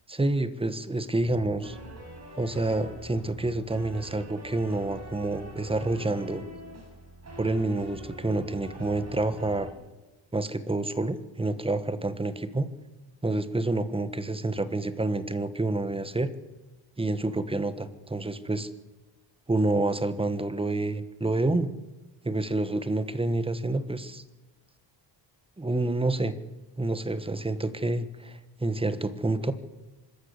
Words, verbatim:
Sí, pues es que digamos, o sea, siento que eso también es algo que uno va como desarrollando por el mismo gusto que uno tiene como de trabajar más que todo solo y no trabajar tanto en equipo. Entonces, pues uno como que se centra principalmente en lo que uno debe hacer y en su propia nota. Entonces, pues uno va salvando lo de, lo de uno. Y pues si los otros no quieren ir haciendo, pues uno no sé, no sé, o sea, siento que en cierto punto